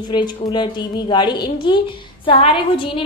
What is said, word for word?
fridge, cooler, TV, गाड़ी, इनकी सहारे वो जीने